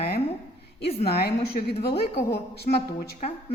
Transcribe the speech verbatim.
І знаємо, що від великого шматочка